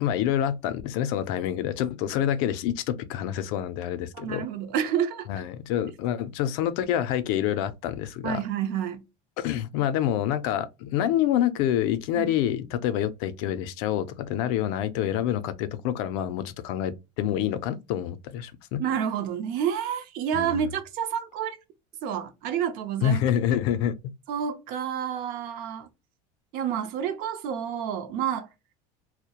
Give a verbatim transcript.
まあいろいろあったんですね、そのタイミングでは。ちょっとそれだけでいちトピック話せそうなんであれですけど。なるほど。はい、ちょ、まあ、ちょその時は背景いろいろあったんですが、はいはいはい、まあでもなんか何にもなくいきなり例えば酔った勢いでしちゃおうとかってなるような相手を選ぶのかっていうところからまあもうちょっと考えてもいいのかなと思ったりはしますね。なるほどね。いやー、うん、めちゃくちゃ参考になりますわ。ありがとうございます。そうか。いやまあそれこそまあ